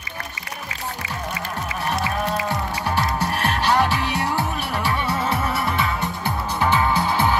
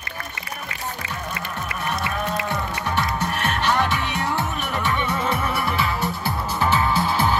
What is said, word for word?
How do you look?